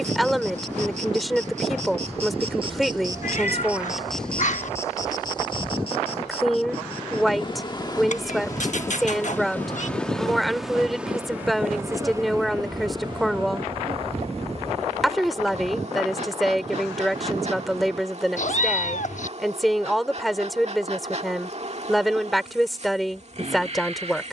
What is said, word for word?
element in the condition of the people must be completely transformed. Clean, white, windswept, sand-rubbed, a more unpolluted piece of bone existed nowhere on the coast of Cornwall. After his levee, that is to say, giving directions about the labors of the next day, and seeing all the peasants who had business with him, Levin went back to his study and sat down to work.